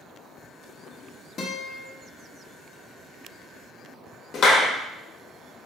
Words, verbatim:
(no speech)